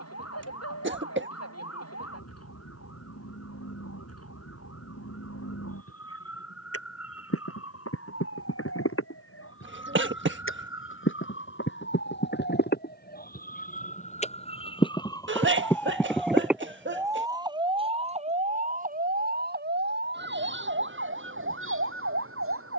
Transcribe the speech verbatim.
(no speech)